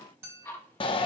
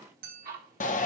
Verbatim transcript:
(no speech)